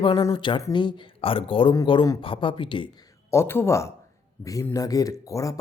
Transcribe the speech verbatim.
বানানো চাটনি আর গরম গরম ভাপা পিঠে অথবা ভীমনাগের কড়া